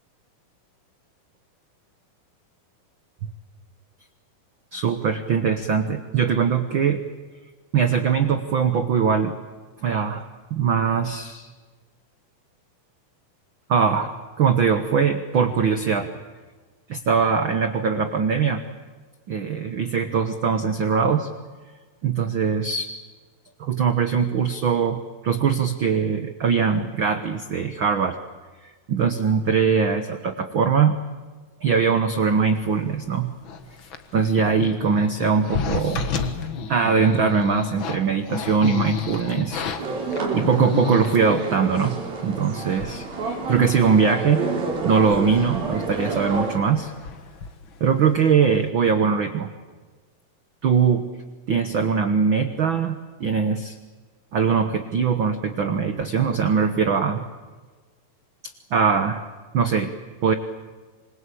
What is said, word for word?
Súper, qué interesante. Yo te cuento que mi acercamiento fue un poco igual, ah, más, ah, ¿cómo te digo? Fue por curiosidad. Estaba en la época de la pandemia, eh, viste que todos estábamos encerrados, entonces justo me apareció un curso, los cursos que habían gratis de Harvard. Entonces entré a esa plataforma y había uno sobre mindfulness, ¿no? Entonces ya ahí comencé a un poco a adentrarme más entre meditación y mindfulness y poco a poco lo fui adoptando, ¿no? Entonces creo que ha sido un viaje, no lo domino, me gustaría saber mucho más, pero creo que voy a buen ritmo. ¿Tú tienes alguna meta? ¿Tienes algún objetivo con respecto a la meditación? O sea, me refiero a, a no sé, poder